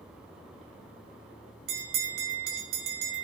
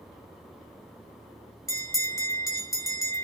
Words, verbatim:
(no speech)